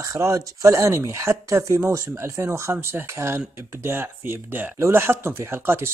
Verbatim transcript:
إخراج، فالأنمي حتى في موسم ألفين وخمسة كان إبداع في إبداع. لو لاحظتم في حلقات